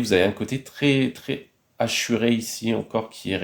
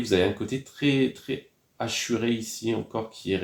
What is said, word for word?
Vous avez un côté très, très assuré ici encore qui est